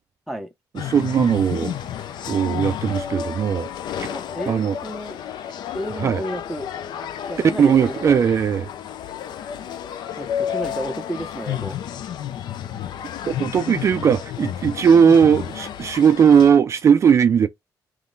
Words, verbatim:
はい。そんなのを、をやってますけれども、あの英語の英語のはい。翻訳が英語の翻訳、ええええ。えっと、かなりじゃあお得意ですね、英語。お得意というか、い一応し仕事をしているという意味で